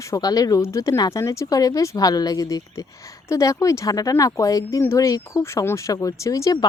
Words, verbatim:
সকালে রৌদ্রতে নাচানাচি করে, বেশ ভালো লাগে দেখতে। তো দেখো ওই ঝাঁটাটা না কয়েকদিন ধরেই খুব সমস্যা করছে। ওই যে